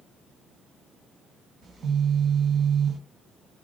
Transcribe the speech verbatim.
(no speech)